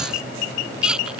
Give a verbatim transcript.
(no speech)